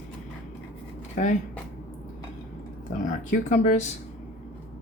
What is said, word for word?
Okay, then our cucumbers.